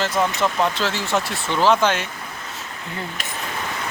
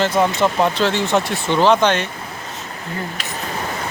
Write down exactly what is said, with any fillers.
आमच्या पाचव्या दिवसाची सुरुवात आहे.